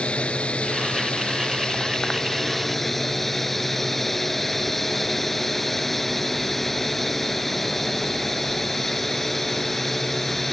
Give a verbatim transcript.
(no speech)